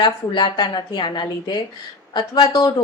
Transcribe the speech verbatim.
ફૂલાતા નથી આના લીધે, અથવા તો